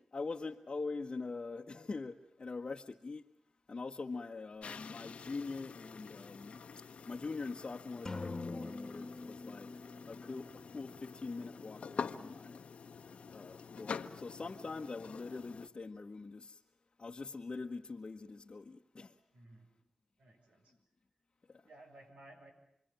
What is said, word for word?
I wasn't always in a in a rush to eat, and also my uh, my junior and um, my junior and sophomore dorm was like a cool, a cool fifteen minute walk away from my uh, dorm. So sometimes I would literally just stay in my room and just I was just literally too lazy to just go eat. Mm-hmm. That makes sense. Yeah, yeah like my, my